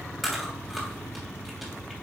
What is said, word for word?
(no speech)